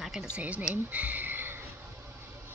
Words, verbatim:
not gonna say his name.